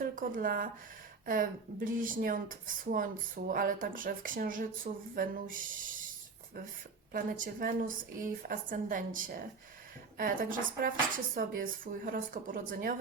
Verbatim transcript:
tylko dla bliźniąt w Słońcu, ale także w Księżycu, w Wenusie, w planecie Wenus i w ascendencie. Także sprawdźcie sobie swój horoskop urodzeniowy.